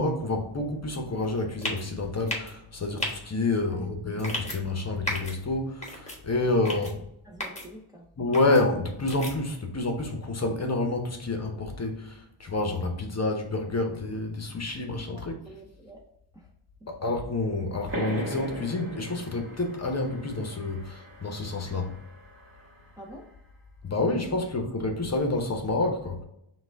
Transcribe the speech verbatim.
On va beaucoup plus encourager la cuisine occidentale, c'est-à-dire tout ce qui est euh, européen, tout ce qui est machin avec les restos. Et euh, ouais, de plus en plus, de plus en plus, on consomme énormément tout ce qui est importé. Tu vois, genre la pizza, du burger, des, des sushis, machin truc. Alors qu'on alors qu'on a une excellente cuisine, et je pense qu'il faudrait peut-être aller un peu plus dans ce, dans ce sens-là. Ah bon? Bah oui, je pense qu'il faudrait plus aller dans le sens Maroc, quoi.